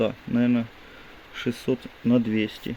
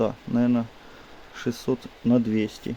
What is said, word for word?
Да, наверное, шестьсот на двести.